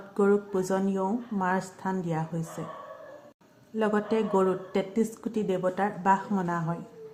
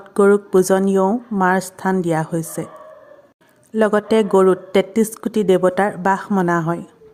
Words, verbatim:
গৰুক পূজনীয় মাৰ স্থান দিয়া হৈছে। লগতে গৰুত তেত্ৰিছ কোটি দেৱতাৰ বাস মনা হয়।